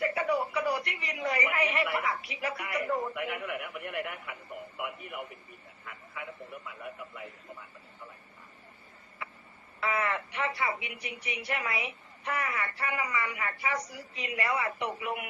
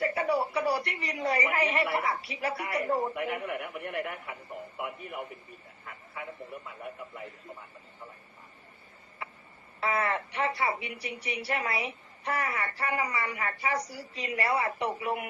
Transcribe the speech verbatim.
จะกระโดดกระโดดที่วินเลยให้ให้เขาอัดคลิปแล้วคือกระโดดรายได้เท่าไหร่นะวันนี้รายได้พันสองตอนที่เราเป็นวินเนี่ยหักค่าน้ำมันน้ำมันแล้วกำไรประมาณเท่าไหร่อ่าถ้าขับวินจริงๆใช่ไหมถ้าหักค่าน้ำมันหักค่าซื้อกินแล้วอ่ะตกลง